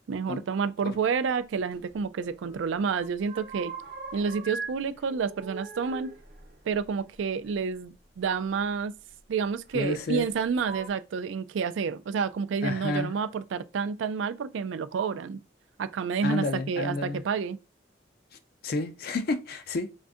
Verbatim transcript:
Mejor tomar por Ok. fuera, que la gente como que se controla más. Yo siento que en los sitios públicos las personas toman, pero como que les da más, digamos Puede que ser. piensan más exacto en qué hacer. O sea, como que dicen, no, yo no me Ajá. voy a portar tan, tan mal porque me lo cobran. Acá me dejan hasta Ándale, que, hasta que ándale. pague. Sí, sí.